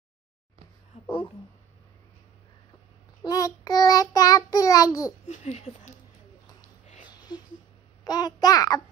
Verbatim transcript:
Uh. Naik kereta api lagi. Kereta api.